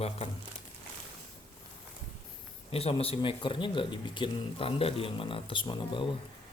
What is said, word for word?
bahkan ini sama si makernya nggak dibikin tanda di yang mana atas mana bawah.